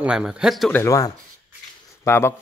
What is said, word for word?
này mà hết chỗ để loan. Và bác